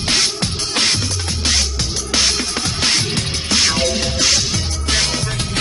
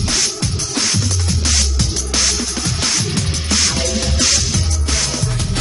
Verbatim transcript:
(no speech)